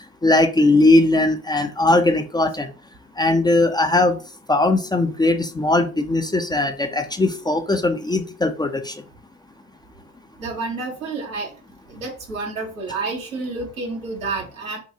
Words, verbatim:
like linen and organic cotton. And uh, I have found some great small businesses uh, that actually focus on ethical production. The wonderful, I that's wonderful. I should look into that.